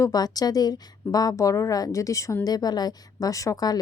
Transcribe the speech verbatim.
তো বাচ্চাদের বা বড়রা যদি সন্ধেবেলায় বা সকালে